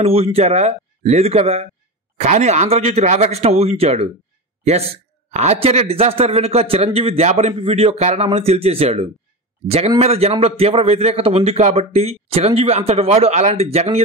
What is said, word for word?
ఊహించారా? లేదు కదా. కానీ ఆంధ్రజ్యోతి రాధాకృష్ణ ఊహించాడు. ఎస్, ఆచార్య డిజాస్టర్ వెనుక చిరంజీవి దేబరింపు వీడియో కారణమని తేల్చేశాడు. జగన్ మీద జనంలో తీవ్ర వ్యతిరేకత ఉంది కాబట్టి చిరంజీవి అంతటి వాడు అలాంటి జగన్